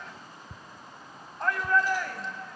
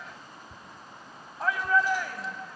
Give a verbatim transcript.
Are you ready?